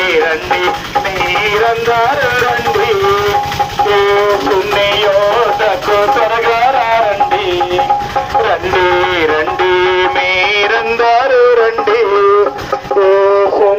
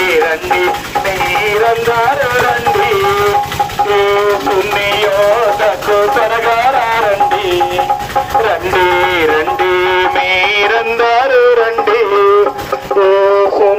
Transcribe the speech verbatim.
రండి మీరందరూ రండి యేసుని యోధకు త్వరగా రండి రండి రండి మీరందరూ రండి